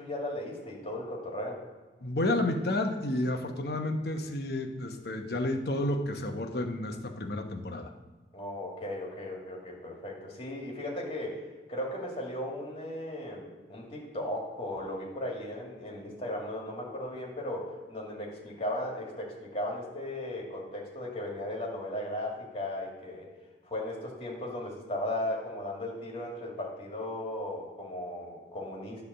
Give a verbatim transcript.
¿Ya la leíste y todo el cotorreo? Voy a la mitad y afortunadamente sí, este, ya leí todo lo que se aborda en esta primera temporada. Oh, ok, ok, ok, ok, perfecto. Sí, y fíjate que creo que me salió un, eh, un TikTok o lo vi por ahí en, en Instagram, no, no me acuerdo bien, pero donde me explicaban, este, explicaban este contexto de que venía de la novela gráfica y que fue en estos tiempos donde se estaba como dando el tiro entre el partido como comunista